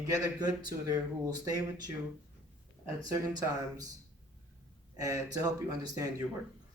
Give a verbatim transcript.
gather good tutor who will stay with you at certain times and to help you understand your work.